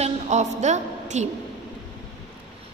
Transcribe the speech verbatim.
of the theme.